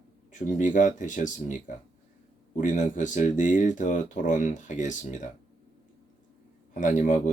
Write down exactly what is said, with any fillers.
준비가 되셨습니까? 우리는 그것을 내일 더 토론하겠습니다. 하나님 아버지,